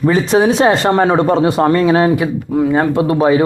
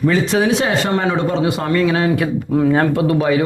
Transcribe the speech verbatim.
വിളിച്ചതിന് ശേഷം എന്നോട് പറഞ്ഞു, സ്വാമി ഇങ്ങനെ എനിക്ക് ഞാൻ ഇപ്പോൾ ദുബായിൽ